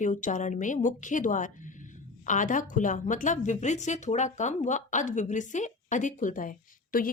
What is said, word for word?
के उच्चारण में मुख्य द्वार आधा खुला मतलब विपरीत से थोड़ा कम व अध विपरीत से अधिक खुलता है। तो ये